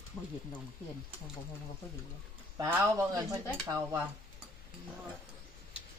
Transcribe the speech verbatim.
บ่เห็นลงเพียนบ่บ่บ่ก็อยู่เปล่าบ่เอิ้นเพิ่นได้เข้าว่า